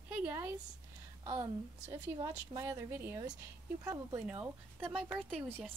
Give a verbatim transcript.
Hey guys! Um, so if you've watched my other videos, you probably know that my birthday was yesterday.